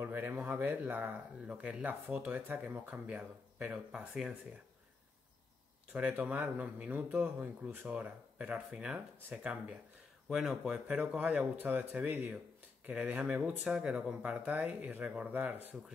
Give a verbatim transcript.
Volveremos a ver la, lo que es la foto esta que hemos cambiado, pero paciencia. Suele tomar unos minutos o incluso horas, pero al final se cambia. Bueno, pues espero que os haya gustado este vídeo, que le deis a me gusta, que lo compartáis y recordar suscribiros.